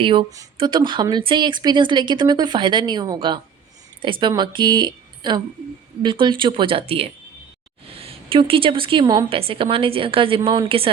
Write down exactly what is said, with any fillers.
सकती हो, तो तुम हमसे ही एक्सपीरियंस लेके तुम्हें कोई फ़ायदा नहीं होगा। तो इस पर मक्की बिल्कुल चुप हो जाती है, क्योंकि जब उसकी मॉम पैसे कमाने का ज़िम्मा उनके सर